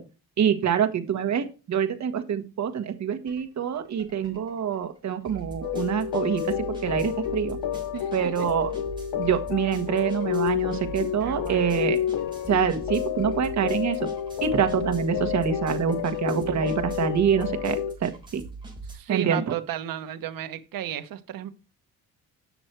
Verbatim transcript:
Y claro, aquí tú me ves, yo ahorita tengo, estoy, puedo tener- estoy vestida y todo y tengo, tengo como una cobijita así porque el aire está frío, pero yo, mira, entreno, me baño, no sé qué, todo, eh, o sea, sí, porque uno puede caer en eso. Y trato también de socializar, de buscar qué hago por ahí para salir, no sé qué, o sea, sí, me Sí, no, entiendo. total, no, no, yo me caí en esos tres